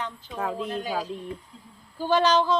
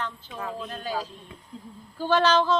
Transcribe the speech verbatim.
ตามโชว์นั่นแหละคือว่าเราเขา